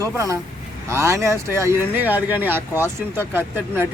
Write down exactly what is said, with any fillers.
Super అన్న. ఆయన ఇవన్నీ కాదు కానీ ఆ కాస్ట్యూమ్తో కత్తెట్టినట్టు